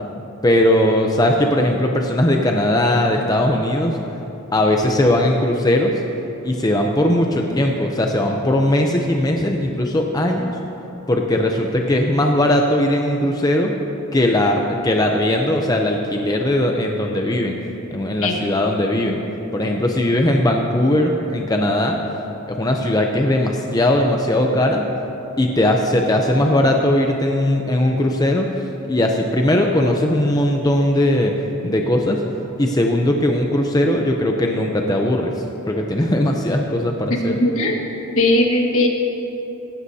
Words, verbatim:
Pero sabes que, por ejemplo, personas de Canadá, de Estados Unidos, a veces se van en cruceros y se van por mucho tiempo, o sea, se van por meses y meses, incluso años, porque resulta que es más barato ir en un crucero que la, que el arriendo, o sea, el alquiler de do- en donde viven, en, en la ciudad donde viven. Por ejemplo, si vives en Vancouver, en Canadá, es una ciudad que es demasiado, demasiado cara y te hace, se te hace más barato irte en, un- en un crucero y así, primero, conoces un montón de, de cosas y segundo, que en un crucero yo creo que nunca te aburres porque tienes demasiadas cosas para hacer. Sí, sí, sí.